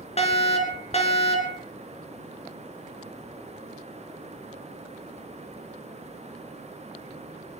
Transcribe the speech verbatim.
(no speech)